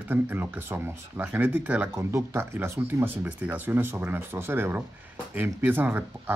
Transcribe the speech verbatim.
en lo que somos. La genética de la conducta y las últimas investigaciones sobre nuestro cerebro empiezan a,